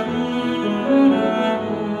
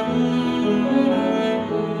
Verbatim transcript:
(no speech)